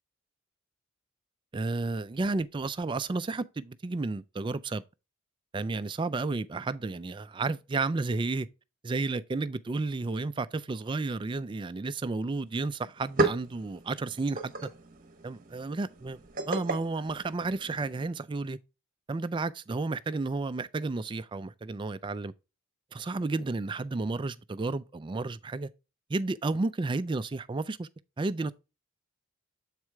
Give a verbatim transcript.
آآ يعني بتبقى صعبة، أصل النصيحة بت بتيجي من تجارب سابقة، فاهم، يعني صعب أوي يبقى حد يعني عارف دي عاملة زي إيه، زي ل كأنك بتقول لي هو ينفع طفل صغير ين يعني لسه مولود ينصح حد عنده عشر سنين حتى، فاهم، آآ لأ م آه ما هو ما خ ما عرفش حاجة هينصح يقول إيه؟ فاهم، ده بالعكس ده هو محتاج إن هو محتاج النصيحة ومحتاج إن هو يتعلم، فصعب جدًا إن حد ما مرّش بتجارب أو ما مرّش بحاجة يدّي أو ممكن هيدّي نصيحة وما فيش مشكلة، هيدّي ن